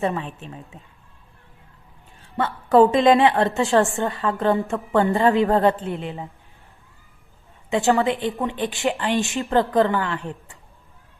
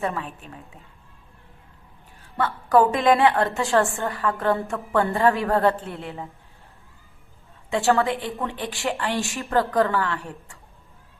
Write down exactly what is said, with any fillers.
तर माहिती मिळते. मग कौटिल्याने अर्थशास्त्र हा ग्रंथ पंधरा विभागात लिहिलेला आहे. त्याच्यामध्ये एकूण एकशे ऐंशी प्रकरणं आहेत.